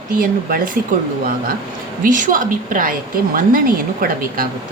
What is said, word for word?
ಶಕ್ತಿಯನ್ನು ಬಳಸಿಕೊಳ್ಳುವಾಗ ವಿಶ್ವ ಅಭಿಪ್ರಾಯಕ್ಕೆ ಮನ್ನಣೆಯನ್ನು ಕೊಡಬೇಕಾಗುತ್ತದೆ.